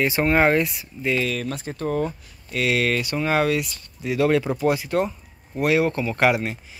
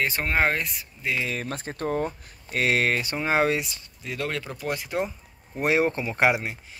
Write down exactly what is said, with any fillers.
Son aves de, más que todo, eh, son aves de doble propósito, huevo como carne.